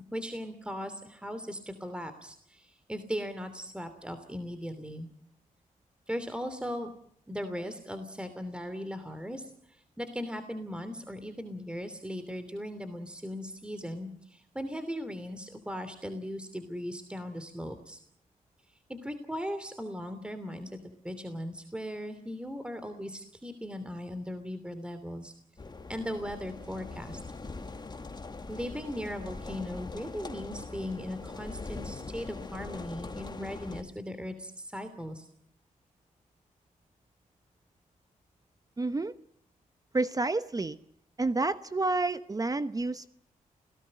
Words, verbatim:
which can cause houses to collapse if they are not swept off immediately. There's also the risk of secondary lahars that can happen months or even years later during the monsoon season when heavy rains wash the loose debris down the slopes. It requires a long term mindset of vigilance where you are always keeping an eye on the river levels and the weather forecast. Living near a volcano really means being in a constant state of harmony in readiness with the Earth's cycles. Mm-hmm. Precisely. And that's why land use